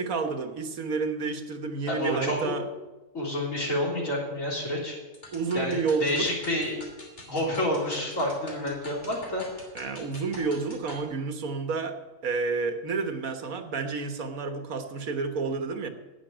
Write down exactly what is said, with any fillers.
kaldırdım. İsimlerini değiştirdim. Yeni yani bir harita. Çok uzun bir şey olmayacak mı ya süreç? Uzun yani bir yolculuk. Değişik bir hobi olmuş farklı bir map yapmak da. Yani uzun bir yolculuk ama günün sonunda ee, ne dedim ben sana? Bence insanlar bu custom şeyleri kovalıyor dedim ya.